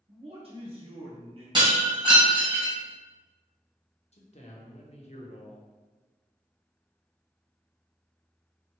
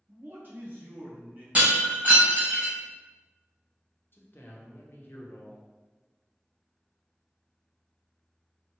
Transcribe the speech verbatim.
What is your name? Sit down and let me hear it all.